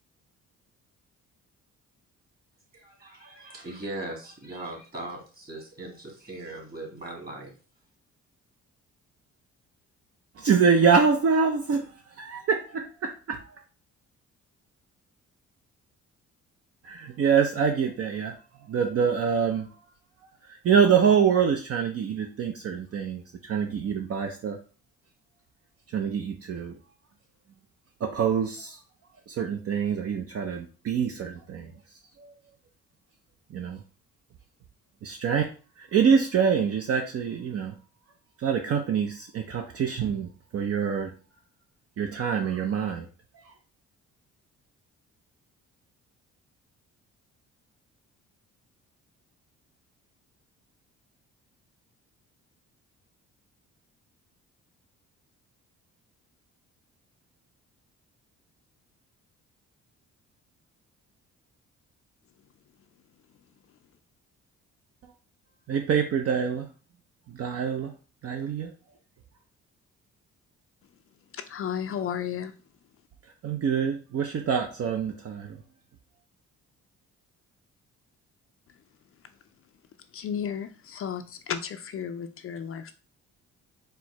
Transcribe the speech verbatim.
Yes, y'all thoughts is interfering with my life. She said, y'all thoughts. Yes, I get that. Yeah, the the um, you know, the whole world is trying to get you to think certain things. They're trying to get you to buy stuff. Trying to get you to oppose certain things, or even try to be certain things. You know, it's strange. It is strange. It's actually, you know, a lot of companies in competition for your your time and your mind. Hey, paper dialer, dialer, dialia. Hi, how are you? I'm good. What's your thoughts on the title? Can your thoughts interfere with your life